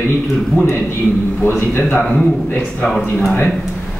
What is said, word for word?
venituri bune din impozite, dar nu extraordinare.